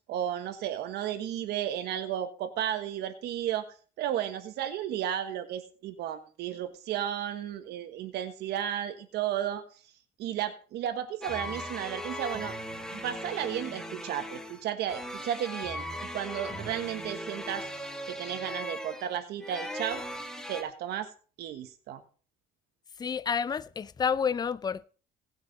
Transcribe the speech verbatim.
o no sé, o no derive en algo copado y divertido. Pero bueno, si salió el diablo, que es tipo disrupción, eh, intensidad y todo, y la, y la papisa para mí es una advertencia, bueno, pasala bien, escuchate, escuchate, escuchate bien, y cuando realmente sientas que tenés ganas de cortar la cita y chau, te las tomás y listo. Sí, además está bueno porque